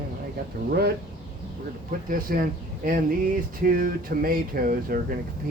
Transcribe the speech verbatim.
And I got the root. We're going to put this in, and these two tomatoes are going to compete.